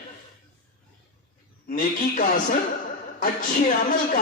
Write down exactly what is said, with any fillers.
नेकी का असर अच्छे अमल का